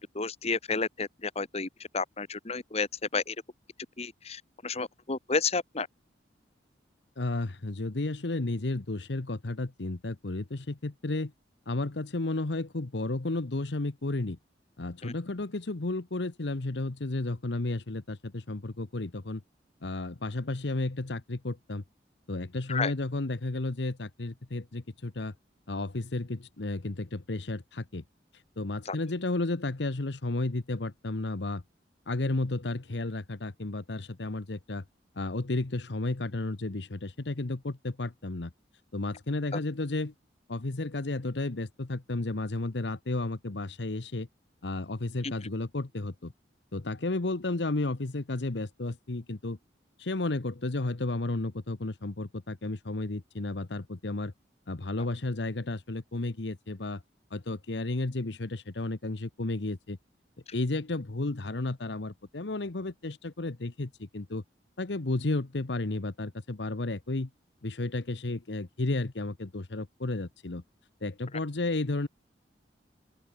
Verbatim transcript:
একটু দোষ দিয়ে ফেলেছেন যে হয়তো এই বিষয়টা আপনার জন্যই হয়েছে বা এরকম কিছু কি কোন সময় অনুভব হয়েছে আপনার? আহ যদি আসলে নিজের দোষের কথাটা চিন্তা করি, তো সেক্ষেত্রে আমার কাছে মনে হয় খুব বড় কোনো দোষ আমি করিনি। আ হুম, ছোটখাটো কিছু ভুল করেছিলাম সেটা হচ্ছে যে যখন আমি আসলে তার সাথে সম্পর্ক করি তখন আ পাশাপাশি আমি একটা চাকরি করতাম। তো একটা সময়ে রাইট। যখন দেখা গেল যে চাকরির ক্ষেত্রে কিছুটা আ অফিসের কিছ অ্যা কিন্তু একটা প্রেশার থাকে। তো মাঝখানে যেটা হলো যে তাকে আসলে সময় দিতে পারতাম না বা আগের মতো তার খেয়াল রাখাটা কিংবা তার সাথে আমার যে একটা আ অতিরিক্ত সময় কাটানোর যে বিষয়টা সেটা কিন্তু করতে পারতাম না। তো মাঝখানে দেখা যেত যে অফিসের কাজে এতটাই ব্যস্ত থাকতাম যে মাঝেমধ্যে রাতেও আমাকে বাসায় এসে আ অফিসের হুম, হুম, কাজগুলো করতে হতো। তো তাকে আমি বলতাম যে আমি অফিসের কাজে ব্যস্ত আছি, কিন্তু সে মনে করত যে হয়তোবা আমার অন্য কোথাও কোনো সম্পর্ক, তাকে আমি সময় দিচ্ছি না বা তার প্রতি আমার আ ভালোবাসার জায়গাটা আসলে কমে গিয়েছে বা হয়তো কেয়ারিং এর যে বিষয়টা সেটা অনেকাংশে কমে গিয়েছে। তো এই যে একটা ভুল ধারণা তার আমার প্রতি, আমি অনেকভাবে চেষ্টা করে দেখেছি কিন্তু তাকে বুঝিয়ে উঠতে পারিনি বা তার কাছে বারবার একই বিষয়টাকে সে অ্যা ঘিরে আরকি আমাকে দোষারোপ করে যাচ্ছিল। তো একটা রাইট। পর্যায়ে এই ধরনের